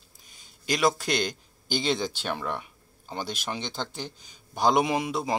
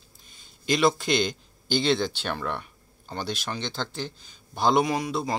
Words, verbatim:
এই লক্ষ্যে এগিয়ে যাচ্ছি আমরা। আমাদের সঙ্গে থাকতে ভালো মন্দ